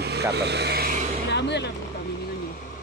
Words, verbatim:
กลับแบบน้ำเมื่อเรา